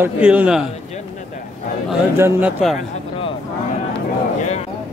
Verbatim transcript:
Al-Jannata. Al-Jannata.